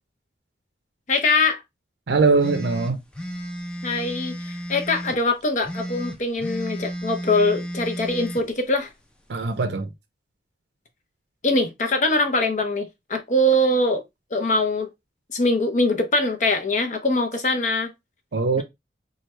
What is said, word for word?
Hai Kak, Halo, no. hai. Eh Kak, ada waktu nggak? Aku pengen ngejak ngobrol, cari-cari info dikit lah. Ah, apa tuh? Ini, Kakak kan orang Palembang nih. Aku eh, mau seminggu minggu depan kayaknya, aku mau ke sana. Oh,